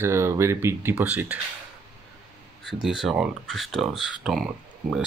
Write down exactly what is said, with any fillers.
a very big deposit. So these are all crystals,